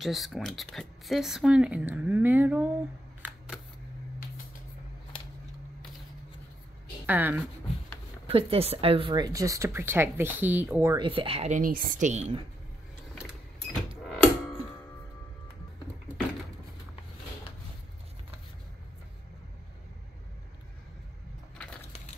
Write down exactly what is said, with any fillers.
Just going to put this one in the middle. Um, put this over it just to protect the heat or if it had any steam.